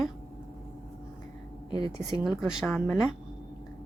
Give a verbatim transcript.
ಈ ರೀತಿ single crochet ಆದಮೇಲೆ